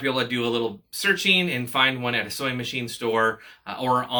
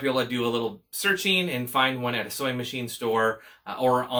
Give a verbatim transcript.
be able to do a little searching and find one at a sewing machine store uh, or on